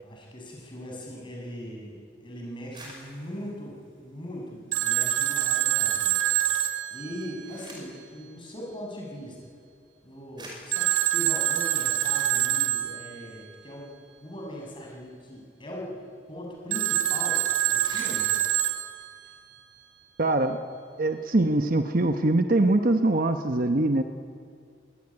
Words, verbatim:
Acho que esse filme, assim, ele, ele mexe muito, muito, mexe demais com a gente. E, assim, do seu ponto de vista, no, se teve alguma mensagem, é, tem alguma mensagem que é o ponto principal do filme? Cara, é, sim, sim, o, fi- o filme tem muitas nuances ali, né?